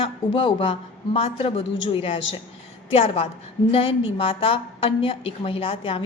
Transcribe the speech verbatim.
ઊભા ઊભા માત્ર બધું જોઈ રહ્યા છે. ત્યારબાદ નયનની માતા અન્ય એક મહિલા ત્યાં